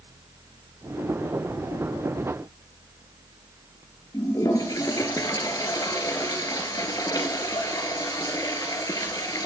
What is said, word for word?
(no speech)